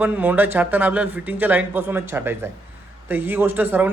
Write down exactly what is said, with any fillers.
पण मोंडा छाटताना आपल्याला फिटिंगच्या लाईनपासूनच छाटायचा आहे. तर ही गोष्ट सर्वांनी